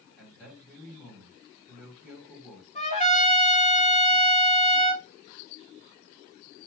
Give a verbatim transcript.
At that very moment, Pinocchio awoke.